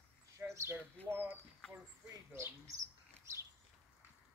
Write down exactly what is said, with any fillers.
shed their blood for freedom.